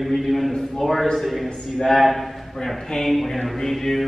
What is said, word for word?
Redoing the floors, so you're going to see that. We're going to paint, we're going to redo.